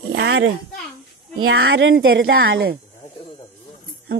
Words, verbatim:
யாரு யாருன்னு தெரியுதா ஆளு?